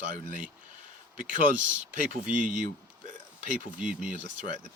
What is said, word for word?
only, because people view you, people viewed me as a threat. The